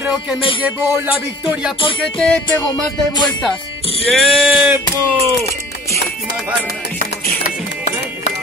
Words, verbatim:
Creo que me llevó la victoria porque te pego más de vueltas. ¡Tiempo!